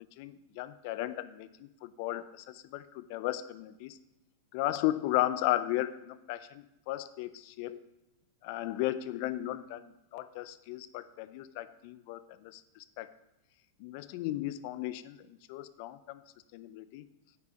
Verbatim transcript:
encouraging young talent and making football accessible to diverse communities. Grassroots programs are where you know, passion first takes shape and where children you know, learn not just skills but values like teamwork and this respect. Investing in these foundations ensures long-term sustainability